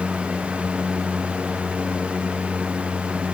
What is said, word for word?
(no speech)